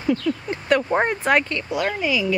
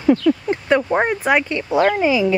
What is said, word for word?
The words I keep learning.